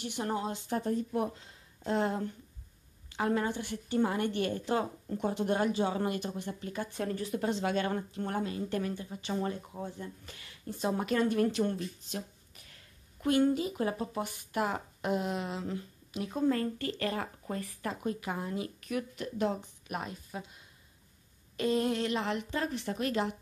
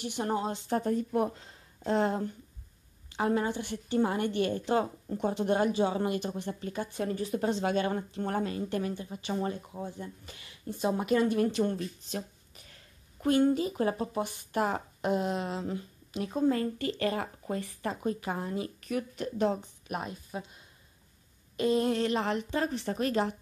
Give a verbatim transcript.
ci sono stata tipo eh, almeno tre settimane dietro, un quarto d'ora al giorno dietro queste applicazioni, giusto per svagare un attimo la mente mentre facciamo le cose, insomma, che non diventi un vizio. Quindi quella proposta eh, nei commenti era questa coi cani, Cute Dogs Life, e l'altra, questa coi gatti,